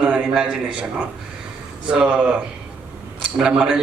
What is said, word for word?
Imagination. So ನಮ್ಮ ಮನೇಲಿ